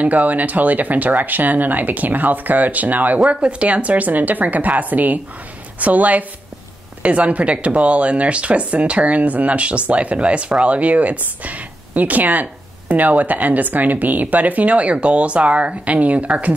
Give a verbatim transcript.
and go in a totally different direction, and I became a health coach, and now I work with dancers in a different capacity. So life is unpredictable, and there's twists and turns, and that's just life advice for all of you. It's, you can't know what the end is going to be, but if you know what your goals are and you are